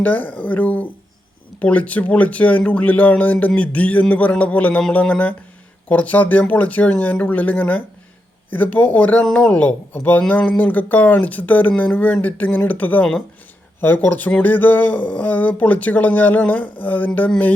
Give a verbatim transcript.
ൻ്റെ ഒരു പൊളിച്ച് പൊളിച്ച് അതിൻ്റെ ഉള്ളിലാണ് അതിൻ്റെ നിധി എന്ന് പറയുന്ന പോലെ നമ്മളങ്ങനെ കുറച്ചധികം പൊളിച്ച് കഴിഞ്ഞ് അതിൻ്റെ ഉള്ളിലിങ്ങനെ ഇതിപ്പോൾ ഒരെണ്ണം ഉള്ളൂ. അപ്പോൾ അത് ഞാൻ നിങ്ങൾക്ക് കാണിച്ച് തരുന്നതിന് വേണ്ടിയിട്ട് ഇങ്ങനെ എടുത്തതാണ്. അത് കുറച്ചും കൂടി ഇത് അത് പൊളിച്ച് കളഞ്ഞാലാണ് അതിൻ്റെ മെയിൻ